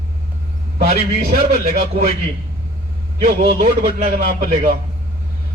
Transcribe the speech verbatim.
तारी वीर शहर बल्लेगा कुएं की, क्यों वो लोट बटना का नाम बल्लेगा।